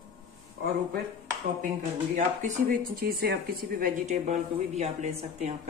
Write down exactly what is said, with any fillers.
और ऊपर टॉपिंग करूंगी। आप किसी भी चीज से, आप किसी भी वेजिटेबल कोई भी आप ले सकते हैं। आप